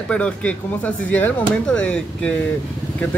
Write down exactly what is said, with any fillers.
Pero que, como, o sea, si llega el momento de que, que te